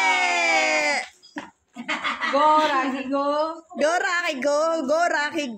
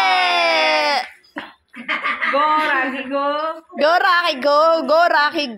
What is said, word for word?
Go, Rocky, go. Go, Rocky, go. Go, Rocky, go.